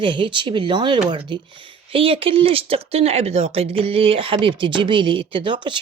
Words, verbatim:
هيجي باللون الوردي. هي كلش تقتنع بذوقي، تقول لي حبيبتي جيبي لي انت ذوقك